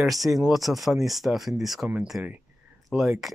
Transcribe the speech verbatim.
They're seeing lots of funny stuff in this commentary. Like